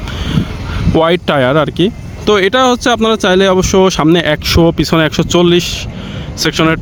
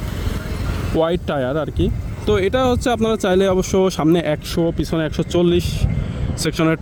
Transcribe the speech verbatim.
White tyre আর কি। তো এটা হচ্ছে আপনারা চাইলে অবশ্য সামনে একশো পিছনে একশো চল্লিশ সেকশনের